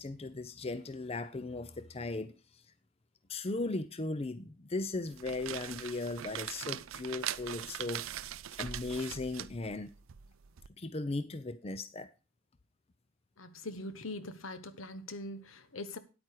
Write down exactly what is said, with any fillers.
into this gentle lapping of the tide. Truly, truly, this is very unreal, but it's so beautiful, it's so amazing, and people need to witness that. Absolutely, the phytoplankton is